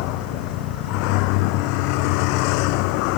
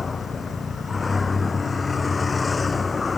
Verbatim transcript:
(no speech)